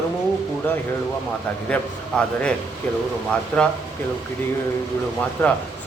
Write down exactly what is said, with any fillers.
ಧರ್ಮವೂ ಕೂಡ ಹೇಳುವ ಮಾತಾಗಿದೆ. ಆದರೆ ಕೆಲವರು ಮಾತ್ರ ಕೆಲವು ಕಿಡಿಗಳು ಮಾತ್ರ